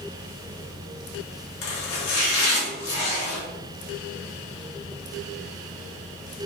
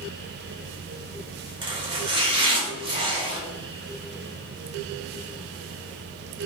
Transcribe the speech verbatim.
(no speech)